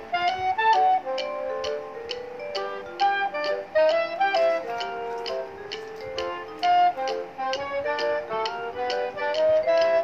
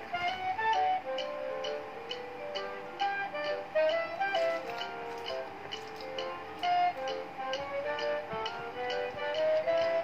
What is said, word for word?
(no speech)